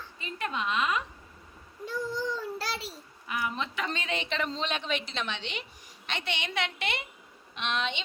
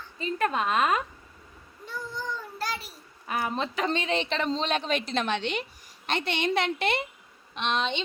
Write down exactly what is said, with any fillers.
తింటావా? మొత్తం మీద ఇక్కడ మూలకు పెట్టినాం అది. అయితే ఏంటంటే